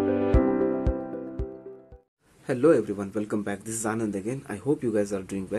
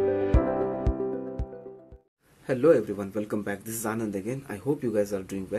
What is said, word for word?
Hello everyone, welcome back. This is Anand again. I hope you guys are doing well.